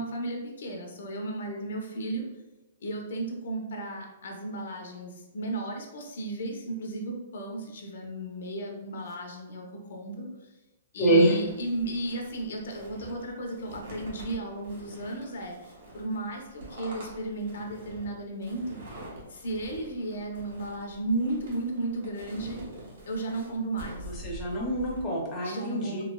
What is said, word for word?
Uma família pequena, sou eu, meu marido e meu filho, e eu tento comprar as embalagens menores possíveis, inclusive o pão, se tiver meia embalagem é o que eu compro. E Sei. e e assim, eu ta outra outra coisa que eu aprendi ao longo dos anos é, por mais que eu queira experimentar determinado alimento, se ele vier numa embalagem muito, muito, muito grande, eu já não compro mais. Você já não não compra. Ah, Já não entendi. compro.